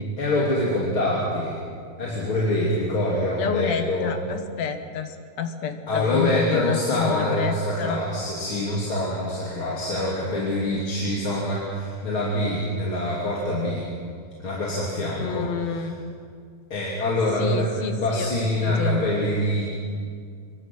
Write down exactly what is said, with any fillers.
E avevo preso i contatti. Adesso pure lei ti ricordi che avevo Lauretta, detto. aspetta, as- aspetta, Ah, fammi Lauretta un non attimo stava nella nostra Lauretta. classe, sì, non stava nella nostra classe, aveva capelli ricci, stava nella B, nella quarta B, nella classe a fianco. Mm, E allora, sì, sì, sì, ho bassina, capelli presente.